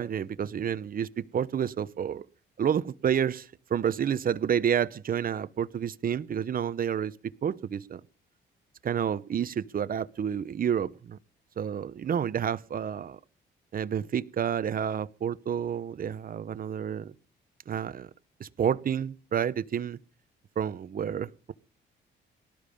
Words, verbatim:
uh, because even you speak Portuguese, so for a lot of good players from Brazil, it's a good idea to join a Portuguese team because you know they already speak Portuguese, so it's kind of easier to adapt to Europe. No? So you know they have uh, uh, Benfica, they have Porto, they have another uh, Sporting, right? The team from where